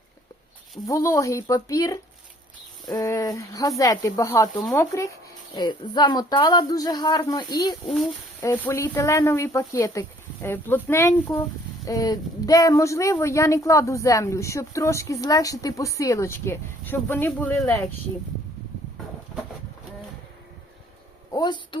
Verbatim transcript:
вологий папір, газети багато мокрих, замотала дуже гарно і у поліетиленовий пакетик плотненько. Де можливо, я не кладу землю, щоб трошки злегшити посилочки, щоб вони були легші. Ось тут.